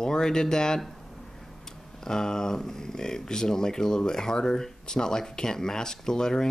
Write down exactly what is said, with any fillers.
before I did that, uh, because it'll make it a little bit harder. It's not like I can't mask the lettering.